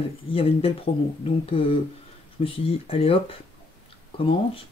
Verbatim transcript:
Il y avait une belle promo, donc euh, je me suis dit allez hop, commence.